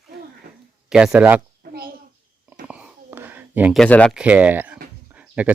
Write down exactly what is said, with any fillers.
แกะสลักอย่างแกะสลักแข่